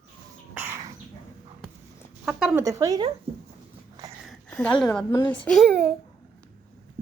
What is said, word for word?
ফাঁকার মধ্যে ফইরা গালের ভাত বানাইছে।